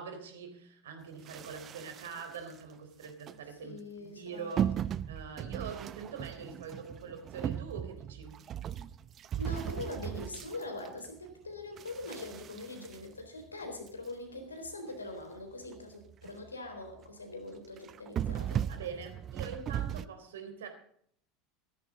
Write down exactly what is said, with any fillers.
anche di fare colazione a casa, non siamo costretti a stare sempre in giro. Uh, io mi sento meglio di solito con quell'opzione, tu che dici? No, io benissimo, guarda, se metti delle informazioni sto a cercare, se trovo un link interessante te lo mando, così prenotiamo, così abbiamo tutto il tempo. Va bene, io intanto posso iniziare.